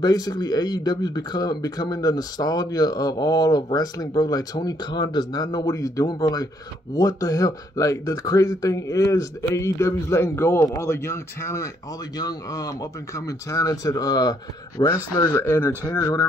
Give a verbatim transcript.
Basically, A E W is become, becoming the nostalgia of all of wrestling, bro. Like, Tony Khan does not know what he's doing, bro. Like, what the hell? Like, the crazy thing is, A E W is letting go of all the young talent, all the young, um, up-and-coming talented uh, wrestlers or entertainers or whatever.